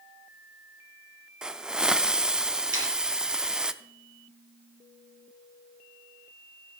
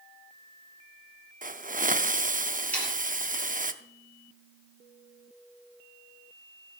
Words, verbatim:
(no speech)